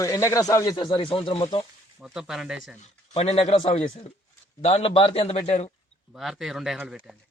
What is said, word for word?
ఎన్ని ఎకరా సాగు చేశారు సార్ ఈ సంవత్సరం మొత్తం? మొత్తం పన్నెండు వేసాను. పన్నెండు ఎకరా సాగు చేశారు. దాంట్లో భారతి ఎంత పెట్టారు? భారతి రెండు ఎకరాలు పెట్టండి.